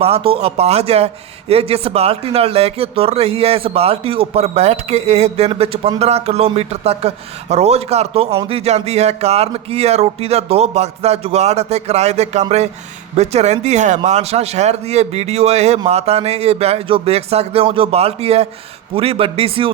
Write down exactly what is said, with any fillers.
ਬਾਂਹ ਤੋਂ ਅਪਾਹਜ ਹੈ। ਇਹ ਜਿਸ ਬਾਲਟੀ ਨਾਲ ਲੈ ਕੇ ਤੁਰ ਰਹੀ ਹੈ, ਇਸ ਬਾਲਟੀ ਉੱਪਰ ਬੈਠ ਕੇ ਇਹ ਦਿਨ ਵਿੱਚ ਪੰਦਰਾਂ ਕਿਲੋਮੀਟਰ ਤੱਕ ਰੋਜ਼ ਘਰ ਤੋਂ ਆਉਂਦੀ ਜਾਂਦੀ ਹੈ। ਕਾਰਨ ਕੀ ਹੈ? ਰੋਟੀ ਦਾ ਦੋ ਵਕਤ ਦਾ ਜੁਗਾੜ ਅਤੇ ਕਿਰਾਏ ਦੇ ਕਮਰੇ ਵਿੱਚ ਰਹਿੰਦੀ ਹੈ। ਮਾਨਸਾ ਸ਼ਹਿਰ ਦੀ ਇਹ ਵੀਡੀਓ ਹੈ। ਇਹ ਮਾਤਾ ਨੇ ਇਹ ਜੋ ਵੇਖ ਸਕਦੇ ਹੋ, ਜੋ ਬਾਲਟੀ ਹੈ ਪੂਰੀ ਵੱਡੀ ਸੀ।